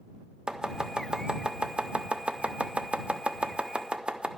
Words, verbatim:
(no speech)